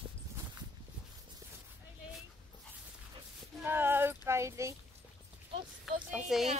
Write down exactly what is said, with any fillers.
Bailey. No, Bailey. Ozzy.